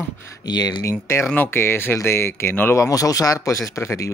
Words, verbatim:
y el interno, que es el de que no lo vamos a usar, pues es preferible